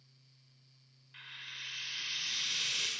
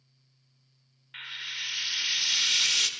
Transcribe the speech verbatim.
(no speech)